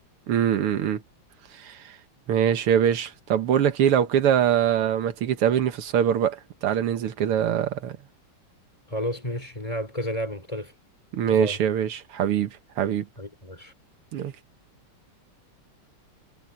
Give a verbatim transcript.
امم امم ماشي يا باشا. طب بقول لك ايه، لو كده ما تيجي تقابلني في السايبر بقى، تعالى ننزل كده. خلاص ماشي، نلعب كذا لعبة مختلفة. اتفقنا. ماشي يا باشا، حبيبي حبيبي. حبيبي يا باشا.